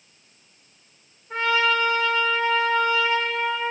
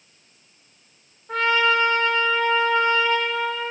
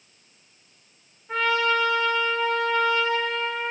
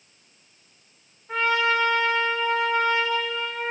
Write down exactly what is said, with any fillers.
(no speech)